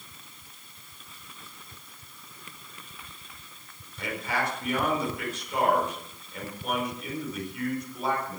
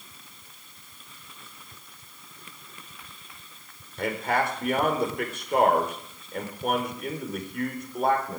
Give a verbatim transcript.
and passed beyond the fixed stars and plunged into the huge blackness